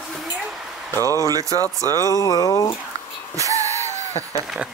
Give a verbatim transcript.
Oh, lukt dat? Oh, oh.